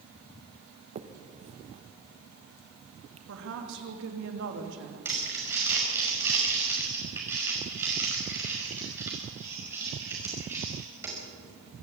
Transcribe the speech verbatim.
Perhaps you'll give me another chance.